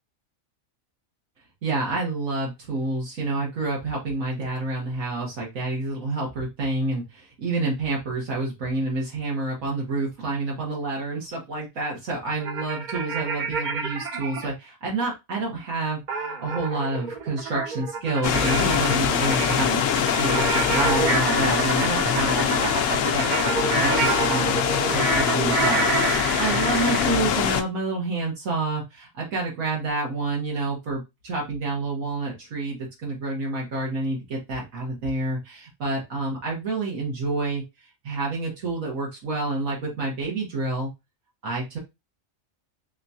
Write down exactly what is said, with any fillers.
Yeah, I love tools. You know, I grew up helping my dad around the house, like daddy's little helper thing. And even in Pampers, I was bringing him his hammer up on the roof, climbing up on the ladder and stuff like that. So I love tools. I love being able to use tools. But I'm not, I don't have a whole lot of construction skills. You know, some other people do and have lots of skills. I don't have that. And I don't have a lot of practice on specifically, but I love my tools and I love my little handsaw. I've got to grab that one, you know, for chopping down a little walnut tree that's going to grow near my garden. I need to get that out of there. But um, I really enjoy having a tool that works well. And like with my baby drill, I took